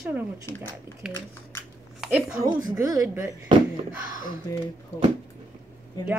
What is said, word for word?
Show them what you got because it posts good, but yeah, it's very potent.